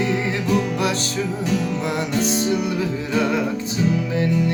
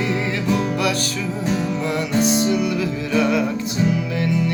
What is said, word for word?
Bu başıma nasıl bıraktın beni?